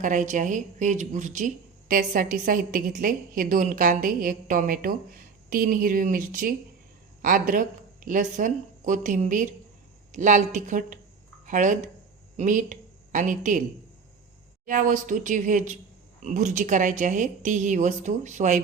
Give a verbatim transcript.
करायची आहे व्हेज भुर्जी। त्यासाठी साहित्य घेतले हे दोन कांदे, एक टोमॅटो, तीन हिरवी मिरची, अद्रक, लसण, कोथिंबीर, लाल तिखट, हळद, मीठ आणि तेल। या वस्तूची व्हेज भुर्जी करायची आहे ती ही वस्तू सोयाबीन